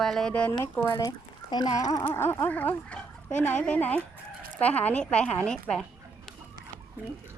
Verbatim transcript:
กลัวเลยเดินไม่กลัวเลยไปไหนอ๋ออ๋ออ๋อไปไหนไปไหนไปหานี่ไปหานี่ไป